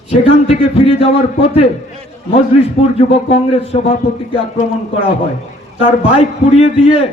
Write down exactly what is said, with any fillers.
সেখান থেকে ফিরে যাওয়ার পথে মজলিশপুর যুব কংগ্রেস সভাপতিকে আক্রমণ করা হয়, তার বাইক পুড়িয়ে দিয়ে